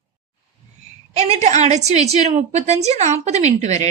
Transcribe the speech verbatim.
എന്നിട്ട് അടച്ചു വെച്ച് ഒരു മുപ്പത്തഞ്ച് നാൽപ്പത് മിനിറ്റ് വരെ